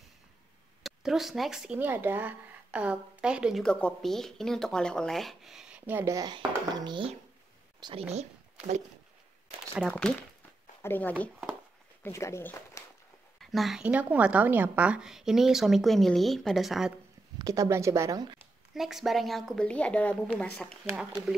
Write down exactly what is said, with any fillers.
Terus next ini ada uh, teh dan juga kopi. Ini untuk oleh-oleh. Ini ada yang ini. Terus ada ini. Balik. Terus ada kopi. Ada ini lagi. Dan juga ada ini. Nah, ini aku nggak tahu ini apa. Ini suamiku yang milih pada saat kita belanja bareng. Next, barang yang aku beli adalah bumbu masak yang aku beli